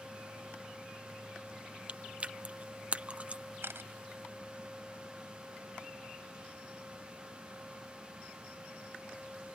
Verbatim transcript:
(no speech)